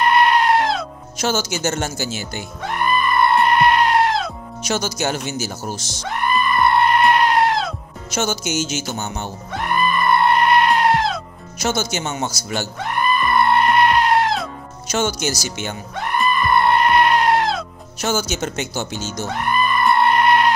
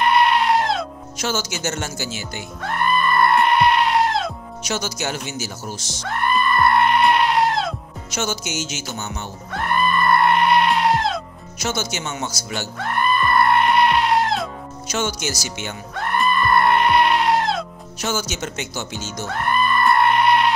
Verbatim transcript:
Shoutout kay Derlan Cañete. Shoutout kay Alvin De La Cruz. Shoutout kay A J Tumamaw. Shoutout kay Mang Max Vlog. Shoutout kay Elsie Piang. Shoutout kay Perfecto Apelido.